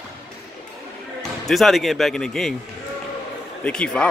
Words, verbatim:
This is how they get back in the game. They keep fouling.